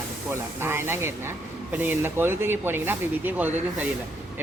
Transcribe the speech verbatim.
போகலாம். நான் என்ன கேட்டேன்னா, இப்போ நீங்கள் இந்த கோயிலுக்கு போனீங்கன்னா இப்போ விஜய் கோயிலுக்கும் சரியில்லை,